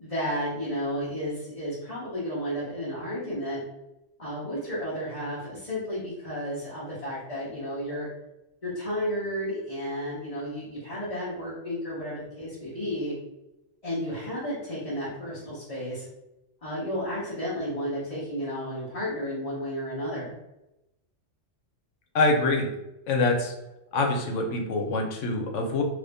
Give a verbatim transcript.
that, you know, is is probably gonna wind up in an argument, uh, with your other half simply because of the fact that, you know, you're you're tired and, you know, you you've had a bad work week or whatever the case may be, and you haven't taken that personal space, uh, you'll accidentally wind up taking it out on your partner in one way or another. I agree, and that's obviously what people want to avoid.